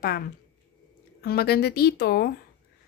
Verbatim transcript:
Pam. Ang maganda dito,